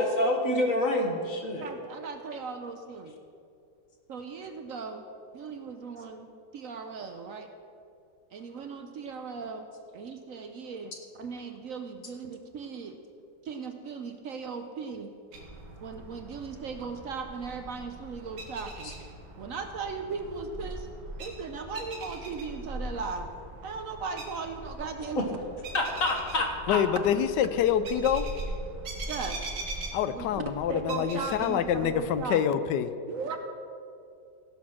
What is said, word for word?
So I hope you get the range. Shit. I gotta tell y'all a little story. So years ago, Billy was on T R L, right? And he went on T R L and he said, yeah, I named Gilly, Billy the Kid, King of Philly, K O P. When when Gilly say go shopping, everybody in Philly go shopping. When I tell you people was pissed, they said, now why you on T V and tell that lie? I don't nobody call you no goddamn. Wait, but did he say K O P though? Yeah. I would have clowned him. I would have been like, you sound like a nigga from K O P.